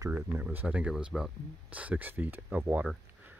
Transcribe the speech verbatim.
after it, and it was, I think it was about six feet of water.